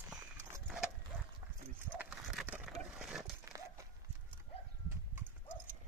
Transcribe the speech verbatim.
(no speech)